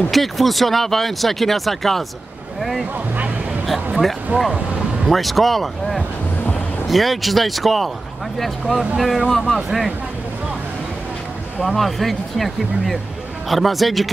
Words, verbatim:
O que que funcionava antes aqui nessa casa? É, uma é, escola. Uma escola? É. E antes da escola? Antes da escola primeiro era um armazém. O armazém que tinha aqui primeiro. Armazém de